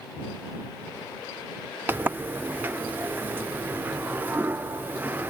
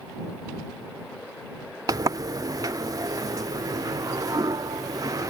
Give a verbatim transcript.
(no speech)